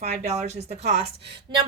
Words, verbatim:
five dollars is the cost. Number